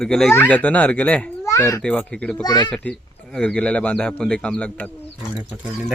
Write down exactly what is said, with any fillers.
अर्गेला घेऊन जातो ना अर्गेले, तर तेव्हा खेकडे पकडायसाठी अर्गेल्याला बांधा आपण ते काम लागतात. एवढे पकडलेले